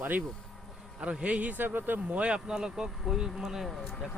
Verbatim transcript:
পাৰিব আৰু সেই হিচাপতে মই আপোনালোকক কৈ মানে দেখা